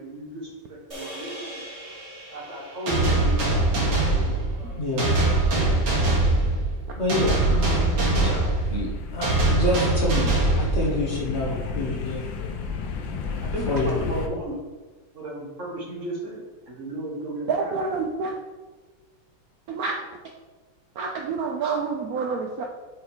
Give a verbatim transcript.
Iya. Oh iya. Uh, just tell me. I think you should know who it is. For you. Whatever purpose you just said. That's what I'm saying. You don't know who's going on the show.